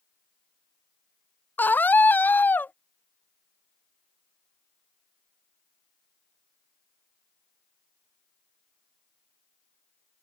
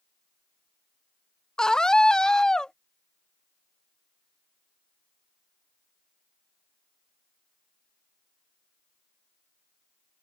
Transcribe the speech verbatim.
(no speech)